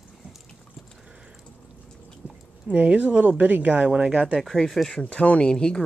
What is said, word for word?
Yeah, he was a little bitty guy when I got that crayfish from Tony, and he grew